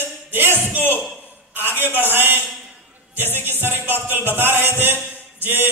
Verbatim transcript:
देश को आगे बढ़ाएं। जैसे कि सर एक बात कल बता रहे थे जे